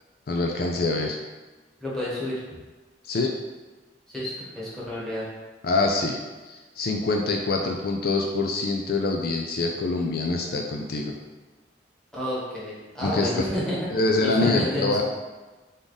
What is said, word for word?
No lo alcancé a ver. Lo puedes subir. ¿Sí? Sí, es, es colorear. Ah, sí. cincuenta y cuatro punto dos por ciento de la audiencia colombiana está contigo. Ok. Ah, Aunque bueno. esto debe ser a Está nivel global. intenso.